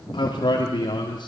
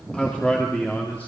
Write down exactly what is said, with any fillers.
I'll try to be honest.